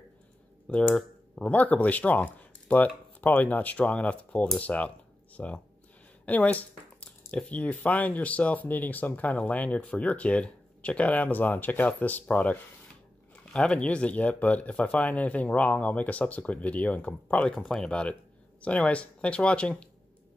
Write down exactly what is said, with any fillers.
They're remarkably strong, but probably not strong enough to pull this out. So anyways, if you find yourself needing some kind of lanyard for your kid, check out Amazon, check out this product. I haven't used it yet, but if I find anything wrong, I'll make a subsequent video and com- probably complain about it. So anyways, thanks for watching.